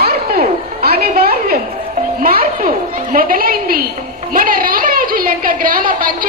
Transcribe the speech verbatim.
మార్పు అనివార్యం. మార్పు మొదలైంది. మన రామరాజు లంక గ్రామ పంచాయతీ